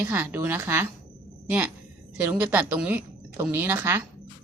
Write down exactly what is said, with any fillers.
นี่ค่ะดูนะคะเนี่ยเสร็จลุงจะตัดตรงนี้ตรงนี้นะคะ